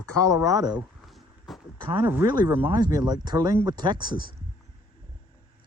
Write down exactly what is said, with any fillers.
Colorado kind of really reminds me of like Terlingua, Texas.